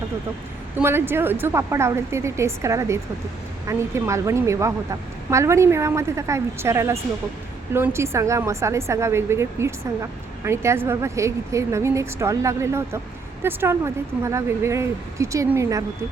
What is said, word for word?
होतो. तुम्हाला जो जो पापड आवडेल ते ते टेस्ट करायला देत होते. आणि इथे मालवणी मेवा होता. मालवणी मेव्यामध्ये तर काय विचारायलाच नको. लोणची सांगा, मसाले सांगा, वेगवेगळे पीठ सांगा. आणि त्याचबरोबर हे इथे नवीन एक स्टॉल लागलेलं होतं. त्या स्टॉलमध्ये तुम्हाला वेगवेगळे किचन मिळणार होते.